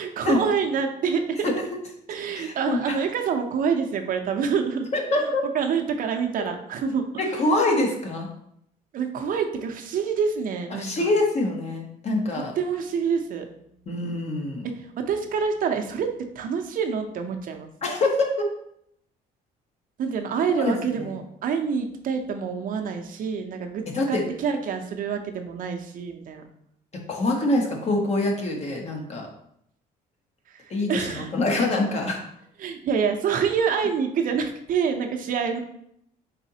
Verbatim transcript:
怖いなってあの、あの、ゆかさんも怖いですよ、これ多分。他の人から見たら。え、怖いですか？怖いっていうか不思議ですあ、不ね。思議ですよね。なんとってか、も不思議です。うーん。え、私からしたら、え、それって楽しいのって思っちゃいます。なんていうの、会えそうでるわけすね。でも、会いに行きたいとも思わないし、なんかグえ、ッズ買ってだって、キャーキャーするわけでもないし、みたいな。え怖くないですか？高校野球で、なんか、いい年の大人がなんか、いやいや、そういう会いに行くじゃなくて、なんか試合